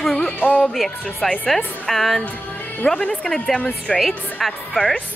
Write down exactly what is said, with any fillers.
through all the exercises, and Robin is going to demonstrate at first